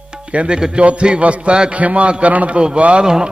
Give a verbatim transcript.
ਕਹਿੰਦੇ ਕਿ ਚੌਥੀ ਅਵਸਥਾ ਖਿਮਾ ਕਰਨ ਤੋਂ ਬਾਅਦ ਹੁਣ